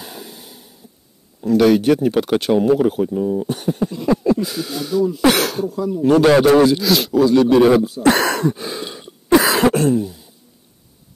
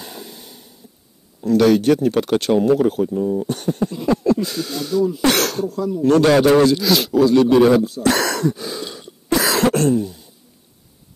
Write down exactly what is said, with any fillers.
Да и дед не подкачал, мокрый хоть, но... А да он труханул. Ну да, да, возле, возле берега.